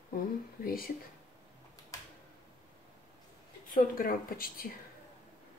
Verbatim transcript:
Он весит пятьсот грамм почти.